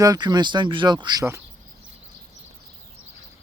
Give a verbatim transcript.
Güzel kümesten güzel kuşlar.